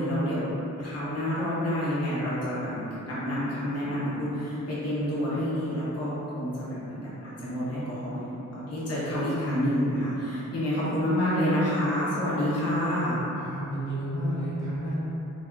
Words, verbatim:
แล้วเดี๋ยวคราวหน้ารอบหน้ายังไงเราจะแบบเหมือนกับนำคำแนะนำของคุณไปเตรียมตัวให้ดีแล้วก็คงจะแบบเหมือนกับอาจจะงดแอลกอฮอล์ตอนที่เจอเขาอีกครั้งหนึ่งนะคะยังไงขอบคุณมากๆเลยนะคะสวัสดีค่ะครับยินดีมากๆเลยครั้งหน้า